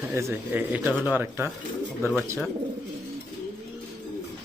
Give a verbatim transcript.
এই যে এটা হলো আরেকটা ওদের বাচ্চা।